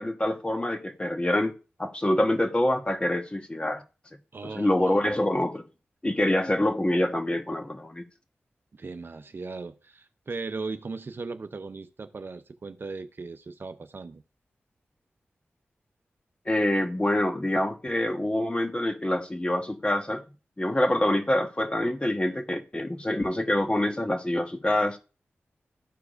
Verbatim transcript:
de tal forma de que perdieran absolutamente todo hasta querer suicidarse. Entonces oh, logró eso con otros. Y quería hacerlo con ella también, con la protagonista. Demasiado. Pero, ¿y cómo se hizo la protagonista para darse cuenta de que eso estaba pasando? Eh, bueno, digamos que hubo un momento en el que la siguió a su casa. Digamos que la protagonista fue tan inteligente que, que no se, no se quedó con esas, la siguió a su casa